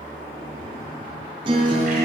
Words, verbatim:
(no speech)